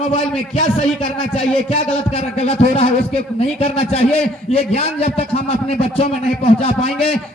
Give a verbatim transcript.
mobile में क्या सही करना चाहिए, क्या गलत कर, गलत हो रहा है उसके नहीं करना चाहिए, ये ज्ञान जब तक हम अपने बच्चों में नहीं पहुंचा पाएंगे